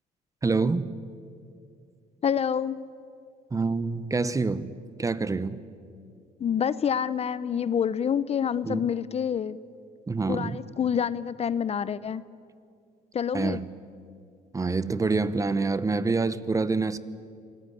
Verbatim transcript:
Hello. Hello. हाँ, कैसी हो? क्या कर रही हो? बस यार मैं ये बोल रही हूँ कि हम सब हम्म, मिलके हाँ। पुराने स्कूल जाने का प्लान बना रहे हैं। हाँ चलोगे? यार। हाँ, ये तो बढ़िया प्लान है यार। मैं भी आज पूरा दिन ऐसे